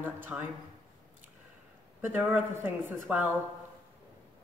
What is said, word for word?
that time. But there were other things as well.